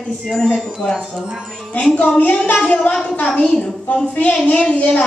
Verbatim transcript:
Bendiciones de tu corazón. Encomienda a Jehová tu camino, confía en Él y Él